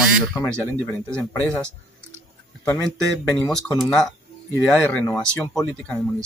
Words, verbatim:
asesor comercial en diferentes empresas. Actualmente venimos con una idea de renovación política en el municipio.